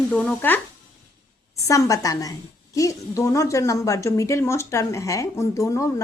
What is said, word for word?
दोनों का सम बताना है कि दोनों जो नंबर जो मिडिल मोस्ट टर्म है उन दोनों